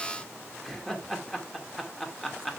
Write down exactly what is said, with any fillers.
(no speech)